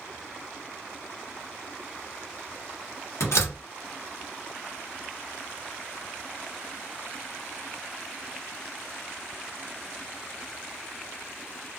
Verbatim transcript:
(no speech)